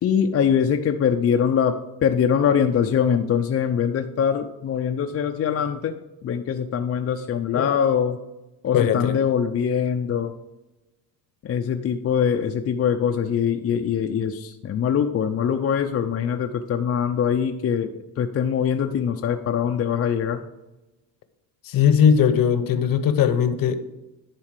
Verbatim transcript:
y hay veces que perdieron la, perdieron la orientación, entonces en vez de estar moviéndose hacia adelante, ven que se están moviendo hacia un lado o se están Cógete. devolviendo, ese tipo de, ese tipo de cosas y, y- y- y es, es maluco, es maluco eso, imagínate tú estar nadando ahí, que tú estés moviéndote y no sabes para dónde vas a llegar. Sí, sí, yo, yo entiendo eso totalmente.